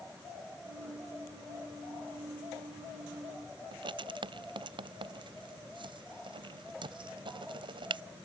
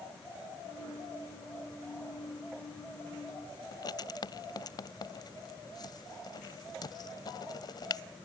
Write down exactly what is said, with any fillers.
(no speech)